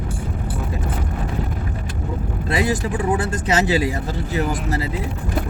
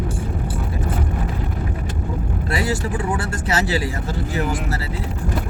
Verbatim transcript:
okay drive చేసినప్పుడు road అంతా scan చేయాలి ఎంత నుంచి వస్తుంది అనేది